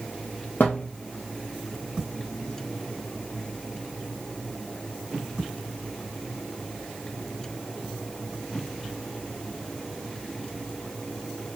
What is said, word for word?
(no speech)